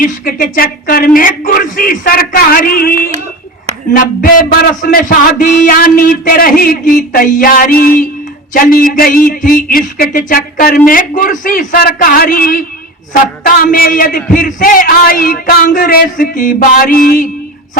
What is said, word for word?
इश्क के चक्कर में कुर्सी सरकारी, नब्बे बरस में शादी यानी तेरही की तैयारी, चली गई थी इश्क के चक्कर में कुर्सी सरकारी, सत्ता में यदि फिर से आई कांग्रेस की बारी,